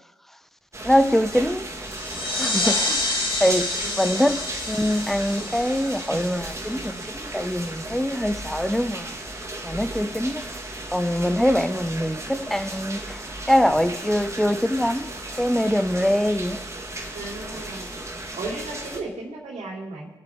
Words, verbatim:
Nó chưa chín. Thì mình thích ăn cái loại mà chín được chín, tại vì mình thấy hơi sợ nếu mà, mà nó chưa chín đó. Còn mình thấy bạn mình thì thích ăn cái loại chưa chưa chín lắm, cái medium rare gì đó. Ủa nó chín thì chín nó có dai không bạn?